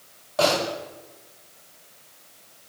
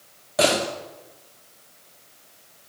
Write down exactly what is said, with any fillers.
(no speech)